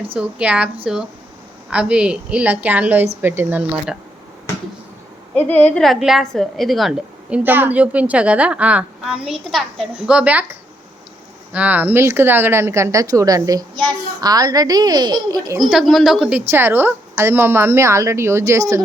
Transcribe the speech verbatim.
Caps అవి ఇలా క్యాన్లో వేసి పెట్టింది అనమాట. ఇది ఎదురా గ్లాస్ ఇదిగోండి, ఇంతకుముందు చూపించా కదా. మిల్క్ తాగుతాడు, గో బ్యాక్. మిల్క్ తాగడానికంట చూడండి. ఆల్రెడీ ఇంతకుముందు ఒకటి ఇచ్చారు, అది మా మమ్మీ ఆల్రెడీ యూజ్ చేస్తుంది.